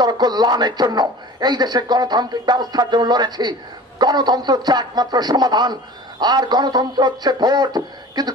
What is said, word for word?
কল্যাণের জন্য, এই দেশের গণতান্ত্রিক ব্যবস্থার জন্য লড়েছি। গণতন্ত্র হচ্ছে একমাত্র সমাধান, আর গণতন্ত্র হচ্ছে ভোট। কিন্তু